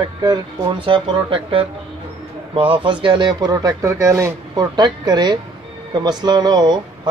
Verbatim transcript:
Tractor कौन सा protector, मुहाफ़िज़ कह लें, प्रोटेक्टर कह लें, प्रोटेक्ट करे कि मसला ना हो।